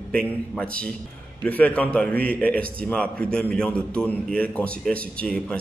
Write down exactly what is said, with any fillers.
Peng Machi. Le fer, quant à lui, est estimé à plus d'un million de tonnes et est situé